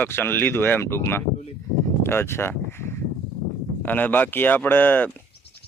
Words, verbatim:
Production લીધું એમ ટૂંકમાં. અચ્છા. અને બાકી આપણે